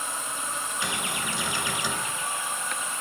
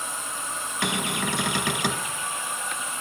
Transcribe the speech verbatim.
(no speech)